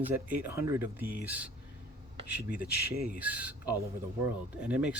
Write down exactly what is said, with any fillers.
that eight hundred of these should be the chase all over the world, and it makes